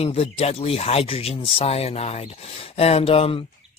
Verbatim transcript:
the deadly hydrogen cyanide. And um,